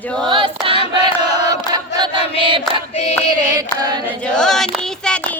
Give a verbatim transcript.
જો સાંભળો ભક્તો તમે ભક્તિ રે કરજો નિસદી